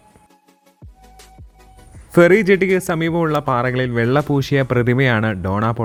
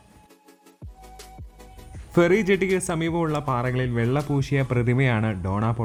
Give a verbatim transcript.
ferry ജെട്ടിക്ക് സമീപമുള്ള പാറകളിൽ വെള്ളപൂശിയ പ്രതിമയാണ് Donna